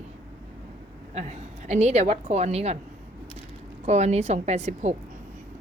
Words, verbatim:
อ่ะอันนี้เดี๋ยววัดคออันนี้ก่อนคออันนี้สองแปดสิบหก